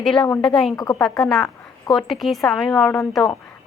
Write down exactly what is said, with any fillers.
ఇదిలా ఉండగా ఇంకొక పక్కన కోర్టుకి సమయం అవడంతో